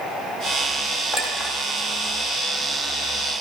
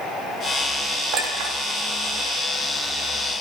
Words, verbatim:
(no speech)